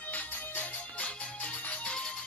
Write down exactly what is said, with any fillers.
(no speech)